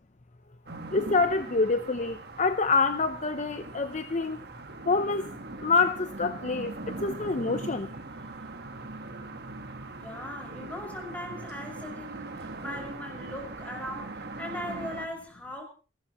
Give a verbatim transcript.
You said it beautifully. At the end of the day, everything home is not just a place, it's just an emotion. Yeah, you know, sometimes I sit in my room and look around and I realize how